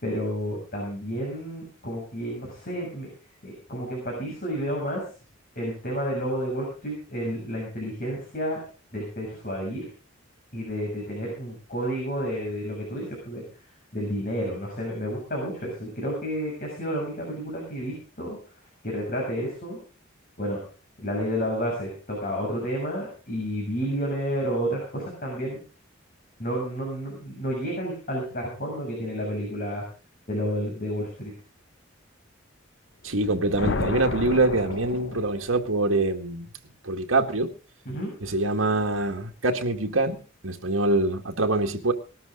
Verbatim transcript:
pero también como que, no sé, me- eh, como que empatizo y veo más el tema del lobo de Wall Street, el- la inteligencia de persuadir y de, de tener un código de, de lo que tú dices, pues, de- del dinero, no sé, me, me gusta mucho eso, y creo que, que ha sido la única película que he visto que retrate eso. Bueno, La ley de la base toca otro tema y Billionaire o otras cosas también no, no, no, no llegan al trasfondo que tiene la película de, lo, de Wall Street. Sí, completamente. Hay una película que también protagonizada por, eh, por DiCaprio, Ujú. que se llama Catch Me If You Can, en español Atrápame si puedes,